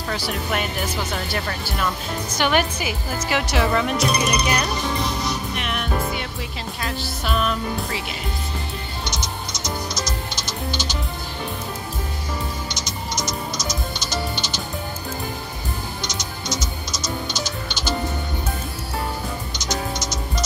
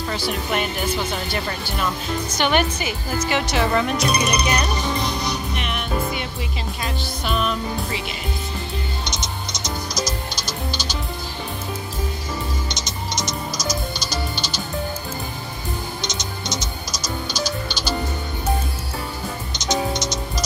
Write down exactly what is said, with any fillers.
person who played this was a different genome. So let's see. Let's go to a Roman tribute again and see if we can catch some free games.